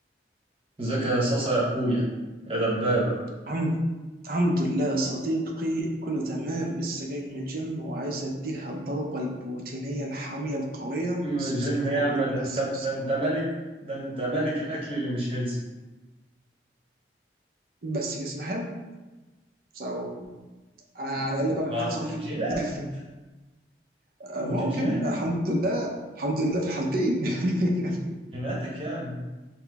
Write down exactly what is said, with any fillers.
ازيك يا صاصة يا اخويا، يا دبابة. الحمد الحمد لله يا صديقي، كله تمام. لسه جاي من الجيم وعايز اديها الضربة البروتينية الحامية القوية الجيم سمسم موجود يعمل انت بس. ده انت ملك. ده انت ملك الاكل اللي مش هيلثي. بس جسمي حلو. So انا على الاقل بعمل ما صح تكفي. بتنشفش. آه، ما ممكن. بتنشفش. الحمد لله الحمد لله في الحالتين. جيناتك يعني.